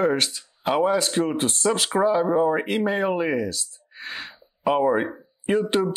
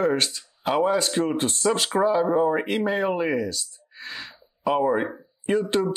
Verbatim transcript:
First, I'll ask you to subscribe to our email list, our YouTube